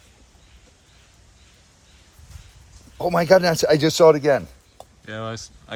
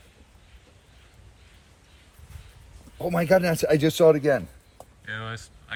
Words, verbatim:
Oh my goodness, I just saw it again. Yeah, I,